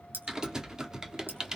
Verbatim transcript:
(no speech)